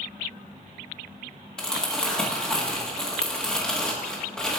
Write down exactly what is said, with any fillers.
(no speech)